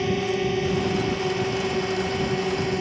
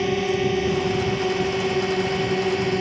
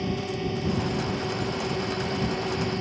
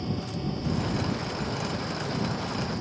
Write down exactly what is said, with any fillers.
(no speech)